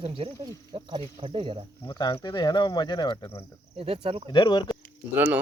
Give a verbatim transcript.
खाली खड्डे जरा मग सांगते तर ह्या ना मजा नाही वाटत म्हणतात इधर चालू इधर वर मित्रांनो